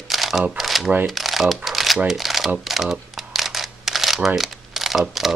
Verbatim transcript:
up, right, up, right, up, up, right, up, up.